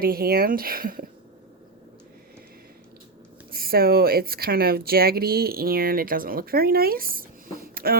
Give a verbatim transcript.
hand. So it's kind of jaggedy and it doesn't look very nice. Um,